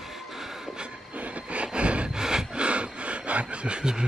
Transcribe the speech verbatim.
(no speech)